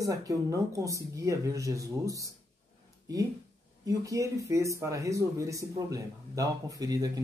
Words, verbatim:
que eu não conseguia ver Jesus e, e o que ele fez para resolver esse problema. Dá uma conferida aqui.